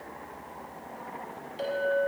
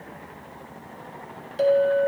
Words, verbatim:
(no speech)